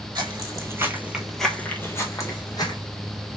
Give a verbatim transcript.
(no speech)